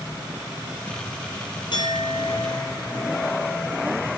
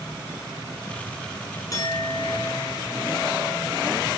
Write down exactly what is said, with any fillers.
(no speech)